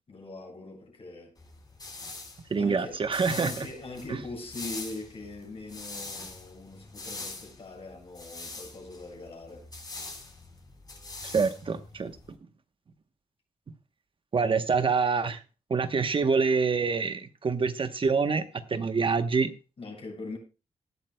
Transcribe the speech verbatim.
Me lo auguro perché Ti ringrazio. anche, anche- anche i posti che meno uno si potrebbe aspettare hanno un qualcosa da regalare. Certo, certo. Guarda, è stata una piacevole conversazione a tema viaggi. Anche per me.